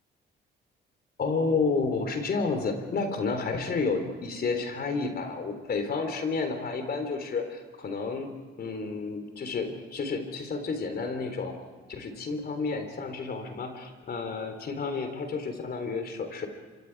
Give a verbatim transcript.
哦，是这样子，那可能还是有一些差异吧。我北方吃面的话，一般就是可能，嗯，就是就是就像最简单的那种，就是清汤面，像这种什么呃清汤面，它就是相当于说是